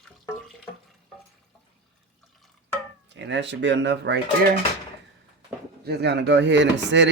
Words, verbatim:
And that should be enough right there. Just gonna go ahead and set it.